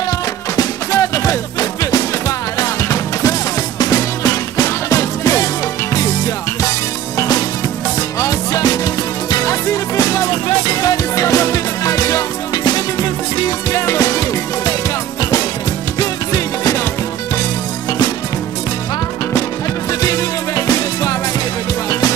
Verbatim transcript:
(no speech)